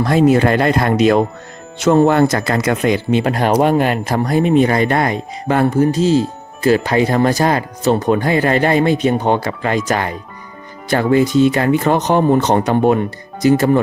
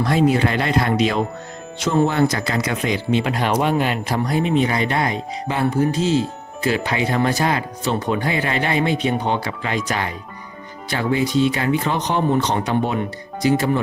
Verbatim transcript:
ให้มีรายได้ทางเดียวช่วงว่างจากการเกษตรมีปัญหาว่างงานทำให้ไม่มีรายได้บางพื้นที่เกิดภัยธรรมชาติส่งผลให้รายได้ไม่เพียงพอกับรายจ่ายจากเวทีการวิเคราะห์ข้อมูลของตำบลจึงกำหนด